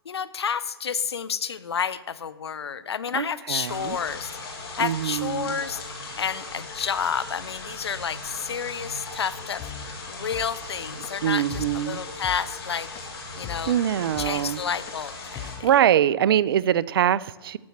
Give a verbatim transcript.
You know, task just seems too light of a word. I mean, I have Okay. chores. I have Mhm. chores and a job. I mean, these are like serious, tough, tough, real things. They're not just a Mhm. little task like, you know, change No. the light bulb kind of thing. Right. I mean, is it a task to